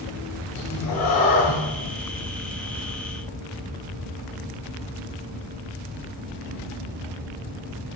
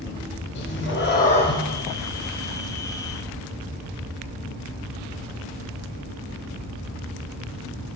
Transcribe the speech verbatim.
(no speech)